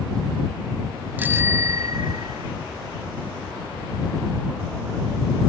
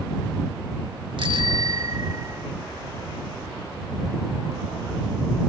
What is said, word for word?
(no speech)